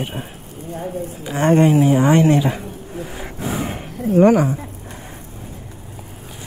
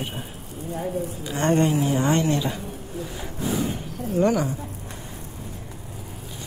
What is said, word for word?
आ गई नहीं, आ ही नहीं रहा लो ना।